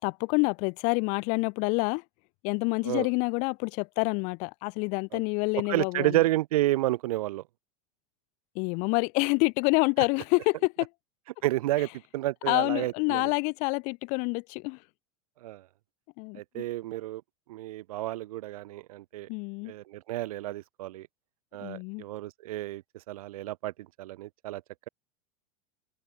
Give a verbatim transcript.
తప్పకుండా ప్రతిసారి మాట్లాడినప్పుడల్లా ఎంత మంచి ఆ! జరిగినా గూడా అప్పుడు చెప్తారనమాట. "అసలిదంతా ఓకే. నీ వల్లేనే ఒకవేళ బాబు" చెడు అని. జరిగింటే ఏమనుకునేవాళ్ళో? ఏమో మరి తిట్టుకునే ఉంటారు. మీరిందాక తిట్టుకున్నట్టు అవును. అలాగైతుందేమో. నాలాగే చాలా తిట్టుకొనుండొచ్చు. ఆ! అయితే అది. మీరు మీ భావాలు గూడా గాని, అంటే హ్మ్. ఆహ్, నిర్ణయాలు ఎలా తీసుకోవాలి? ఆహ్, హ్మ్. ఎవరు ఏ ఇచ్చే సలహాలు ఎలా పాటించాలని చాలా చక్కగా